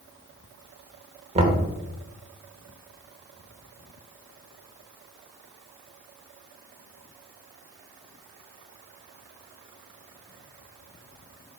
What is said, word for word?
(no speech)